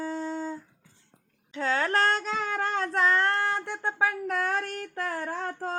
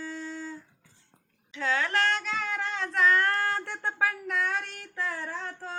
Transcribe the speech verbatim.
ठला गारा जात पंढरीत राथो